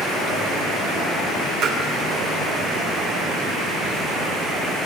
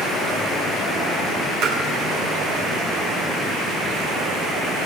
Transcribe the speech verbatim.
(no speech)